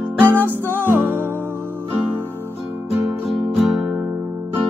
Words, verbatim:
(no speech)